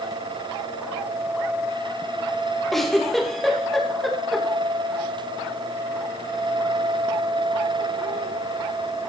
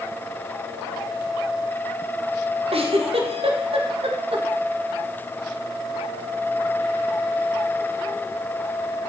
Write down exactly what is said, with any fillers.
(no speech)